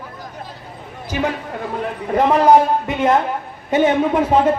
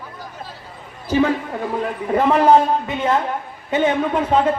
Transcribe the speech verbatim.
ચિમન રમણલાલ બિલિયા એટલે એમનું પણ સ્વાગત